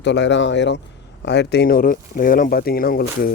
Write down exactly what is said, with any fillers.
தொள்ளாயிரம் ஆயிரம் ஆயிரத்தி ஐநூறு இந்த இதெல்லாம் பார்த்தீங்கன்னா உங்களுக்கு